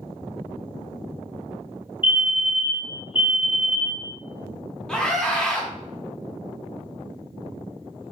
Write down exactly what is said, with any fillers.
(no speech)